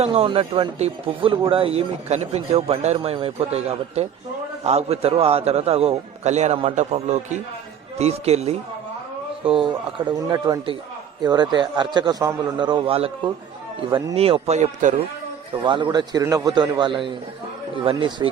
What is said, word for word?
ఉన్నటువంటి పువ్వులు కూడా ఏమి కనిపించవు, బండారుమయం అయిపోతాయి కాబట్టి ఆగుతారు. ఆ తర్వాత అగో కళ్యాణ మండపంలోకి తీసుకెళ్ళి సో అక్కడ ఉన్నటువంటి ఎవరైతే అర్చక స్వాములు ఉన్నారో వాళ్ళకు ఇవన్నీ ఒప్ప చెప్తారు. సో వాళ్ళు కూడా చిరునవ్వుతోని వాళ్ళని ఇవన్నీ స్వీ